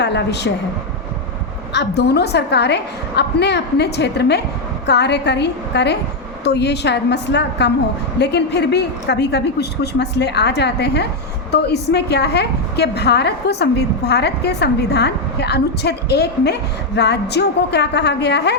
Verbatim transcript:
वाला विषय है। अब दोनों सरकारें अपने अपने क्षेत्र में कार्य करी करें तो ये शायद मसला कम हो, लेकिन फिर भी कभी कभी कुछ कुछ मसले आ जाते हैं। तो इसमें क्या है कि भारत को संविधान भारत के संविधान के अनुच्छेद एक में राज्यों को क्या कहा गया है,